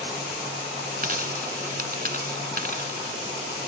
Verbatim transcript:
(no speech)